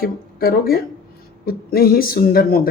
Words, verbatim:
करोगे उतने ही सुंदर मोदक